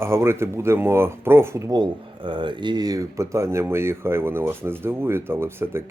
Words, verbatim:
Говорити будемо про футбол, і питання мої, хай вони вас не здивують, але все-таки